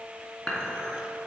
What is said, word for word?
(no speech)